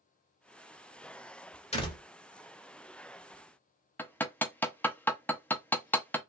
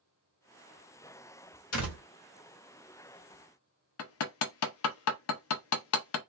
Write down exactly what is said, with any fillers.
(no speech)